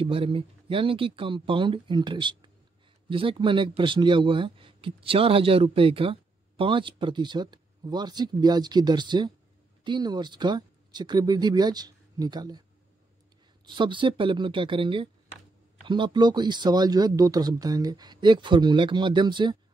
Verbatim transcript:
के बारे में, यानी कि कंपाउंड इंटरेस्ट। जैसा कि मैंने एक प्रश्न लिया हुआ है कि चार हजार रुपये का पाँच प्रतिशत वार्षिक ब्याज की दर से तीन वर्ष का चक्रवृद्धि ब्याज निकालें। सबसे पहले हम लोग क्या करेंगे, हम आप लोगों को इस सवाल जो है दो तरह से बताएंगे, एक फॉर्मूला के माध्यम से